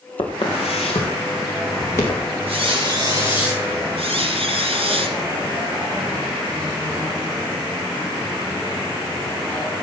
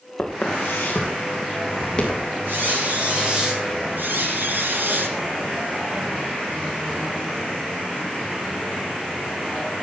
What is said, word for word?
(no speech)